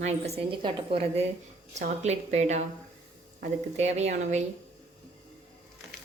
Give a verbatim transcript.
நான் இப்போ செஞ்சு காட்ட போகிறது சாக்லேட் பேடா. அதுக்கு தேவையானவை